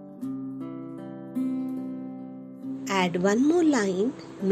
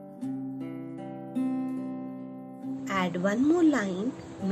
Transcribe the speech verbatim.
Add one more line.